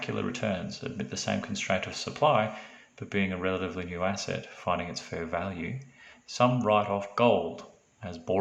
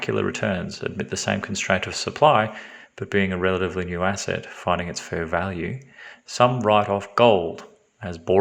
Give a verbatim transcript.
killer returns, admit the same constraint of supply, but being a relatively new asset, finding its fair value. Some write off gold as boring.